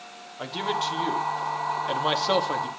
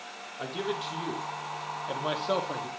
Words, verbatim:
I give it to you, and myself I give